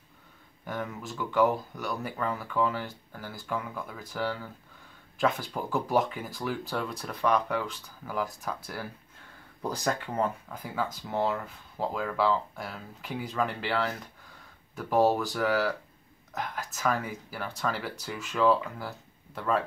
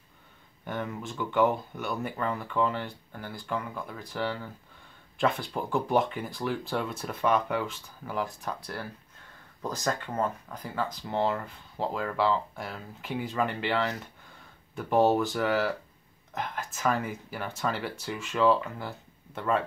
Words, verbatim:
Um, it was a good goal, a little nick round the corner, and then he's gone and got the return. And Jaffa's put a good block in, it's looped over to the far post, and the lads tapped it in. But the second one, I think that's more of what we're about. Um, Kingies ran in behind, the ball was a, a tiny, you know, tiny bit too short, and the, the right